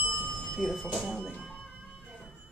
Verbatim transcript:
Beautiful sounding.